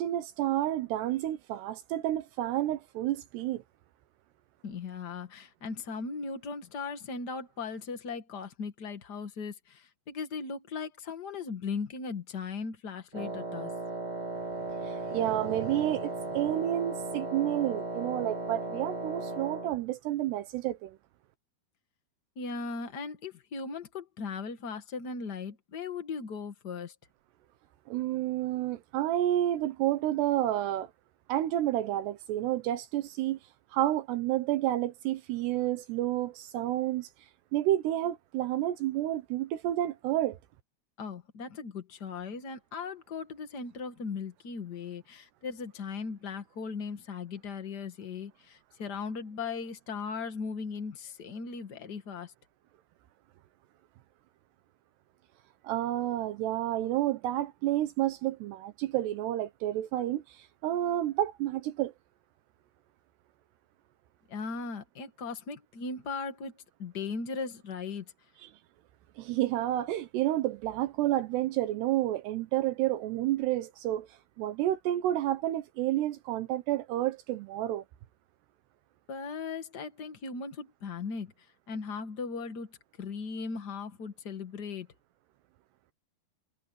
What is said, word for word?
Imagine a star dancing faster than a fan at full speed. Yeah, and some neutron stars send out pulses like cosmic lighthouses because they look like someone is blinking a giant flashlight at us. Yeah, maybe it's alien signaling, you know, like, but we are too slow to understand the message, I think. Yeah, and if humans could travel faster than light, where would you go first? Mm, I would go to the Andromeda galaxy, you know, just to see how another galaxy feels, looks, sounds. Maybe they have planets more beautiful than Earth. Oh, that's a good choice. And I would go to the center of the Milky Way. There's a giant black hole named Sagittarius A, surrounded by stars moving insanely very fast. Ah, yeah, you know, that place must look magical, you know, like terrifying, uh, but magical. Yeah, a cosmic theme park with dangerous rides. Yeah, you know, the black hole adventure, you know, enter at your own risk. So, what do you think would happen if aliens contacted Earth tomorrow? First, I think humans would panic, and half the world would scream, half would celebrate.